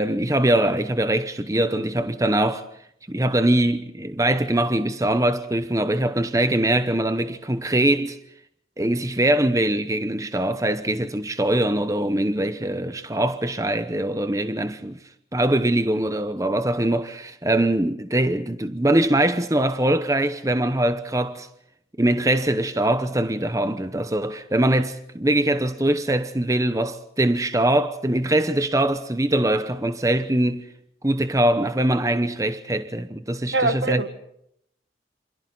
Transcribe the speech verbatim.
Ähm, Ich habe ja, ich habe ja Recht studiert und ich habe mich dann auch, ich, ich habe da nie weitergemacht, irgendwie bis zur Anwaltsprüfung, aber ich habe dann schnell gemerkt, wenn man dann wirklich konkret äh, sich wehren will gegen den Staat, sei es geht jetzt um Steuern oder um irgendwelche Strafbescheide oder um irgendeine Baubewilligung oder was auch immer, ähm, de, de, man ist meistens nur erfolgreich, wenn man halt gerade im Interesse des Staates dann wieder handelt. Also wenn man jetzt wirklich etwas durchsetzen will, was dem Staat, dem Interesse des Staates zuwiderläuft, hat man selten gute Karten, auch wenn man eigentlich recht hätte. Und das ist, das Ja, ist ja sehr, voll.